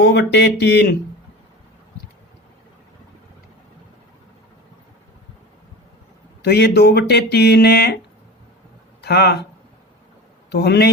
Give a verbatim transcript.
दो बटे तीन तो ये दो बटे तीन था, तो हमने